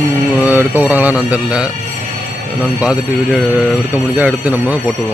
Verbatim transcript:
எடுக்க வராங்களான்னு தெரில. நான் பார்த்துட்டு வீடியோ எடுக்க முடிஞ்சால் எடுத்து நம்ம போட்டுருவோம்.